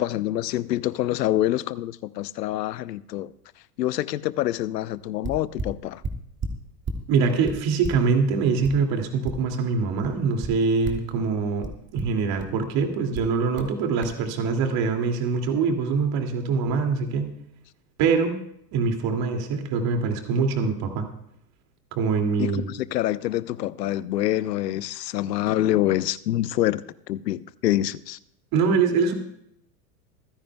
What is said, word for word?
pasando más tiempito con los abuelos cuando los papás trabajan y todo. ¿Y vos a quién te pareces más, a tu mamá o a tu papá? Mira que físicamente me dicen que me parezco un poco más a mi mamá, no sé cómo en general por qué, pues yo no lo noto, pero las personas de alrededor me dicen mucho, uy, vos sos muy parecido a tu mamá, no sé qué, pero en mi forma de ser creo que me parezco mucho a mi papá, como en ¿Y cómo mi... es el carácter de tu papá? ¿Es bueno, es amable o es muy fuerte? ¿Qué opi- qué dices? No, él es, él es